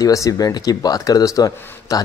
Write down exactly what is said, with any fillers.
दिवस इवेंट की बात करें दोस्तों,